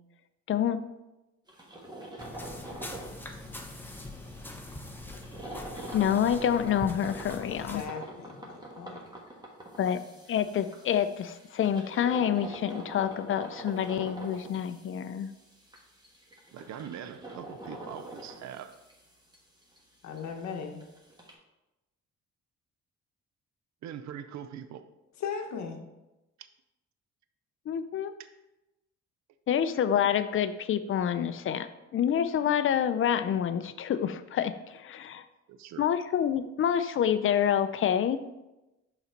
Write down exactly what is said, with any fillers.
Don't. No, I don't know her for real. But at the at the same time, we shouldn't talk about somebody who's not here. Like, I met a couple people off this app. I met many. Been pretty cool people. Exactly. Mm-hmm. There's a lot of good people on this app. And there's a lot of rotten ones too, but mostly, mostly they're okay.